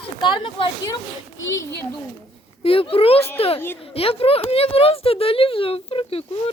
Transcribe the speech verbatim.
Шикарную квартиру и еду. Я просто, я про, мне просто дали в зоопарк